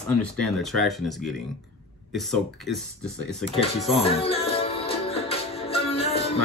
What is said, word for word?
understand the traction it's getting. It's so, it's just, a, it's a catchy song.